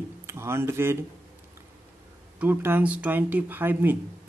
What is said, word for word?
one hundred. two times twenty-five mean